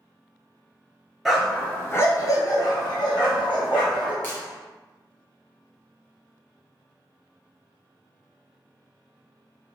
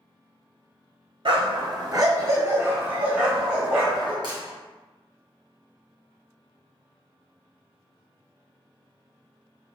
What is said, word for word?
(no speech)